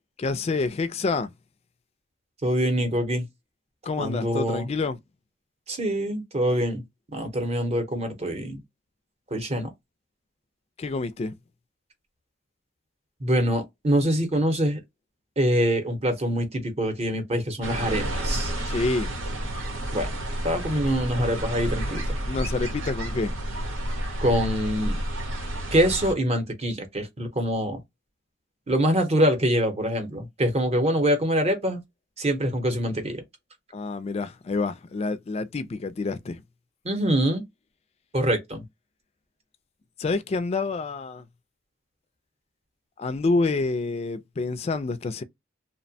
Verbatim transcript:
¿Qué hace, Hexa? Todo bien, Nico, aquí. ¿Cómo andas? ¿Todo Ando, tranquilo? sí, todo bien. Ando terminando de comer, estoy, estoy lleno. ¿Qué comiste? Bueno, no sé si conoces eh, un plato muy típico de aquí de mi país, que son las arepas. Sí. Bueno, estaba comiendo unas arepas ahí tranquilitas, ¿Unas arepitas con qué? con queso y mantequilla, que es como lo más natural que lleva, por ejemplo. Que es como que, bueno, voy a comer arepas, siempre es con queso y mantequilla. Ah, mirá, ahí va. La, la típica tiraste. Ujú, correcto. ¿Sabés que andaba? Anduve pensando esta semana.